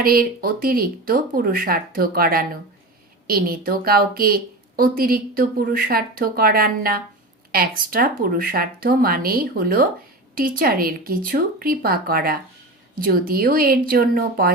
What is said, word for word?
এর অতিরিক্ত পুরুষার্থ করানো। ইনি তো কাউকে অতিরিক্ত পুরুষার্থ করান না। এক্সট্রা পুরুষার্থ মানেই হলো টিচারের কিছু কৃপা করা, যদিও এর জন্য